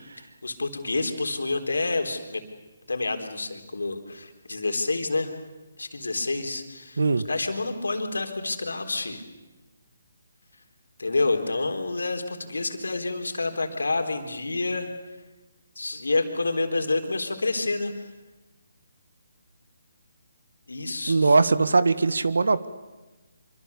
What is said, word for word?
Os portugueses possuíam até, até meados do século dezesseis, né? Acho que dezesseis. Hum. Os caras tinham monopólio no tráfico de escravos, filho. Entendeu? Então, eram os portugueses que traziam os caras pra cá, vendia. E a economia brasileira começou a crescer, né? Isso. Nossa, eu não sabia que eles tinham monopólio.